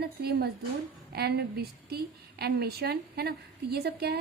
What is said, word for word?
Three मजदूर and बिस्टी and mission है ना। तो ये सब क्या है,